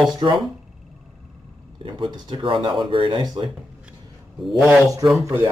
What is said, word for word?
Wahlstrom. Didn't put the sticker on that one very nicely. Wahlstrom for the